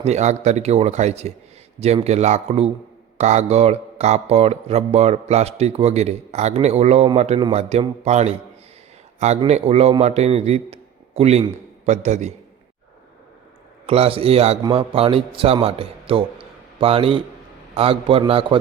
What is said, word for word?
ની આગ તરીકે ઓળખાય છે, જેમ કે લાકડું, કાગળ, કાપડ, રબર, પ્લાસ્ટિક વગેરે. આગને ઓલવવા માટેનું માધ્યમ પાણી. આગને ઓલવવા માટેની રીત કુલિંગ પદ્ધતિ. ક્લાસ એ આગમાં પાણી શા માટે? તો પાણી આગ પર નાખવા